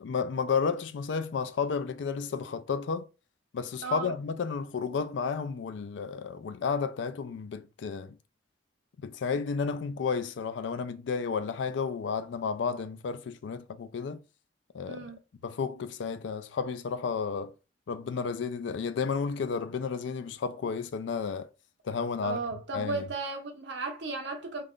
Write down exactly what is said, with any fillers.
ما ما جربتش مصايف مع اصحابي قبل كده، لسه بخططها. بس اصحابي اه. عامة الخروجات معاهم وال... والقعدة بتاعتهم بت... بتساعدني ان انا اكون كويس صراحة. لو انا متضايق ولا حاجة وقعدنا مع بعض نفرفش ونضحك وكده، آه، امم. بفك في ساعتها. اصحابي صراحة ربنا رزقني دا... يعني دايما اقول كده، ربنا رزقني بصحاب كويسة انها تهون عليا اه، طب وت... يعني. قعدتي يعني قعدتوا كام